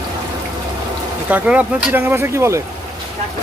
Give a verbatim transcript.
কাঁকড়ার আপনার চিটাঙ্গা ভাষা কি বলে?